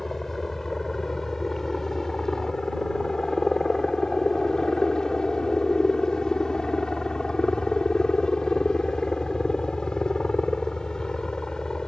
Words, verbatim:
(no speech)